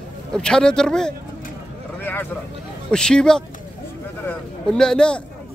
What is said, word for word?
بشحال هاد الربيع؟ الربيع عشرة. والشيبة؟ والنعناع؟